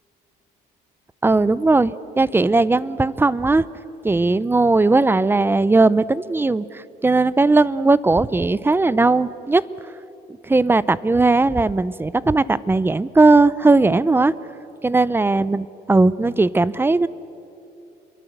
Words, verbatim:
Ừ, đúng rồi, do chị là dân văn phòng á, chị ngồi với lại là giờ máy tính nhiều, cho nên cái lưng với cổ chị khá là đau nhất. Khi mà tập yoga á, là mình sẽ có cái bài tập mà giãn cơ thư giãn rồi á, cho nên là mình ừ nên chị cảm thấy